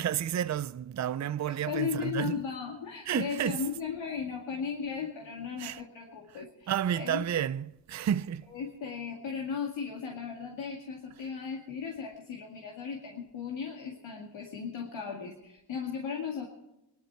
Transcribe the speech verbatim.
casi se nos da una embolia Casi se pensando nos en... va. De hecho, a mí se me vino con inglés, pero no, no te preocupes. A mí Eh, también. Este, pero no, sí, o sea, la verdad, de hecho, eso te iba a decir, o sea, que si lo miras ahorita en junio, están pues intocables. Digamos que para nosotros